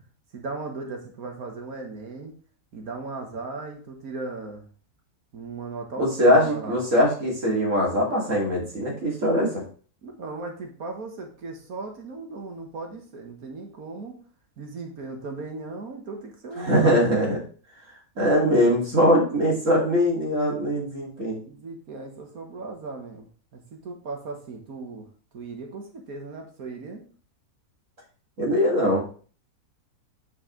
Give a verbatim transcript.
Se dá uma doida assim, tu vai fazer um Enem e dá um azar e tu tira uma nota... Você acha, você acha que seria um azar passar em medicina? Que história é essa? Não, mas tipo pra você, porque sorte não, não, não pode ser, não tem nem como, desempenho também não, então tem que ser... É mesmo, sorte, nem sorte, nem, nem, nem desempenho. Desempenho, aí só sobrou azar mesmo. Mas se tu passa assim, tu, tu iria com certeza, né? A pessoa iria? Eu não ia não.